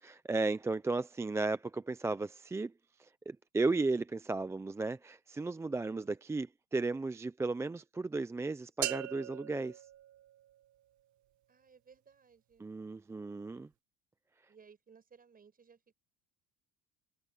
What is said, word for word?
É, então então, assim, na época eu pensava: "Se" eu e ele pensávamos, né, "se nos mudarmos daqui, teremos de pelo menos por dois meses pagar dois aluguéis". Ah, é verdade. Uhum. E aí financeiramente já fica